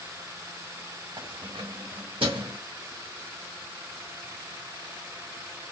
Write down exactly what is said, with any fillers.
(no speech)